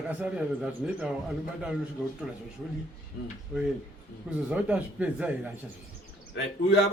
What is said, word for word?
Akasaria zazvineta anobata unosvika kutora zvashodi kuzo zauta zvipedza here achazvisi